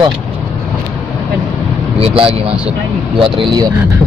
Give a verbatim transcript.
Duit lagi masuk dua triliun.